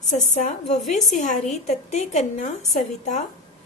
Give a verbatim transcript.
ससा, वव्वे सिहारी, तत्ते कन्ना, सविता।